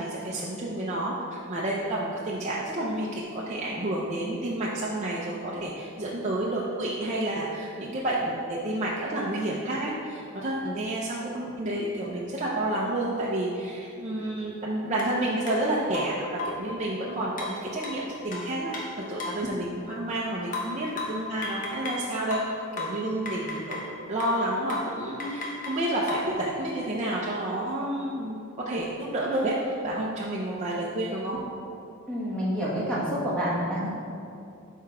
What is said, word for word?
thì sẽ phải sống chung với nó. Mà đây cũng là một cái tình trạng rất là nguy kịch, có thể ảnh hưởng đến tim mạch sau này, rồi có thể dẫn tới đột quỵ hay là những cái bệnh về tim mạch rất là nguy hiểm khác ấy. Nói thật là nghe xong cũng đấy, kiểu mình rất là lo lắng luôn, tại vì um, bản thân mình bây giờ rất là trẻ và kiểu như mình vẫn còn có một cái trách nhiệm tình khác. Thật sự là bây giờ mình cũng hoang mang và mình không biết là tương lai nó sẽ ra sao đâu, kiểu như mình lo lắng và cũng không biết là phải giải quyết như thế nào cho nó có thể giúp đỡ được ấy. Bạn có cho mình một vài lời khuyên được không? Ừm, mình hiểu cái cảm xúc của bạn.